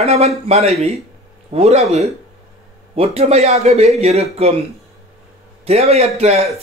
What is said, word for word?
கணவன் மனைவி உறவு ஒற்றுமையாகவே இருக்கும். தேவையற்ற